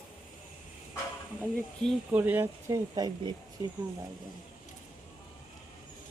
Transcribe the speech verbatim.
কি করে যাচ্ছে তাই দেখছি। হ্যাঁ ভাইজান